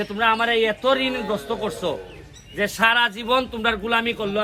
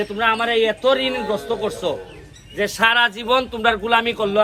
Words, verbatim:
তোমরা আমার এত ঋণগ্রস্ত করছো যে সারা জীবন তোমরা গোলামি করলো।